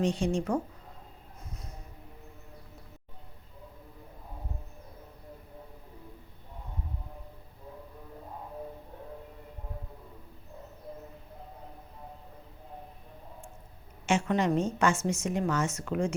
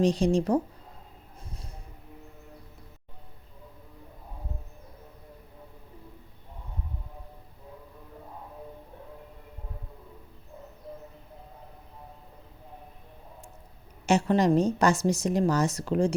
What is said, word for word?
মেখে নিব। এখন আমি পাঁচমিশালি মাছগুলো